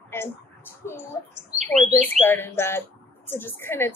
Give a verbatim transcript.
and two for this garden bed to just kind of